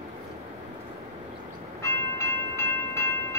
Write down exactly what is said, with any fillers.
(no speech)